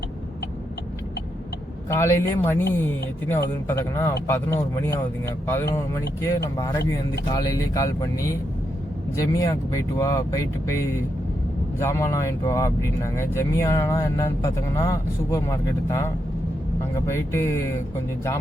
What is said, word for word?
காலையிலே மணி எத்தனை ஆகுதுன்னு பார்த்தாங்கன்னா பதினோரு மணி ஆகுதுங்க. பதினோரு மணிக்கே நம்ம அரபி வந்து காலையிலே கால் பண்ணி ஜமியாவுக்கு போயிட்டு வா, போயிட்டு போய் ஜாமான்லாம் வாங்கிட்டு வா அப்படின்னாங்க. ஜமியானா என்னன்னு பார்த்தாங்கன்னா சூப்பர் மார்க்கெட்டு தான். அங்கே போயிட்டு கொஞ்சம் ஜாமான்